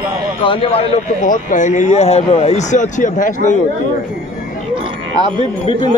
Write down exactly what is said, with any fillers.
कहने वाले लोग तो बहुत कहेंगे ये है, इससे अच्छी भैंस नहीं होती है। आप भी बिपिन